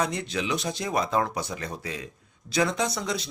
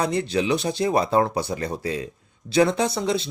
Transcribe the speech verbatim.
आणि जल्लोषाचे वातावरण पसरले होते. जनता संघर्ष